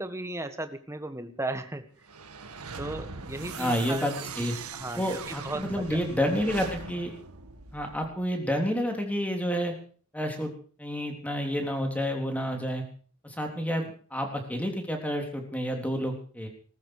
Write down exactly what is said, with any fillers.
कभी ऐसा दिखने को मिलता है। तो यही हाँ, चीज़ ये था। बात तो सही है। हाँ, तो ये भी आपको बहुत मतलब ये मज़ा डर नहीं लगा था कि हाँ, आपको ये डर नहीं लगा था कि ये जो है पैराशूट कहीं इतना ये ना हो जाए, वो ना हो जाए? और साथ में क्या आप अकेले थे क्या पैराशूट में या दो लोग थे?